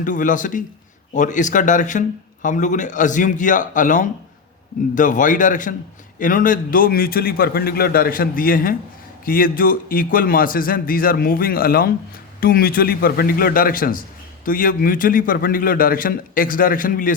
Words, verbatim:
To velocity, और इसका direction हम लोगों ने अज्यूम किया अलोंग द वाई डायरेक्शन। इन्होंने दो म्यूचुअली परपेंडिकुलर डायरेक्शन दिए हैं कि ये जो इक्वल मासेस हैं these are moving along two mutually perpendicular directions. तो ये mutually perpendicular direction x direction भी ले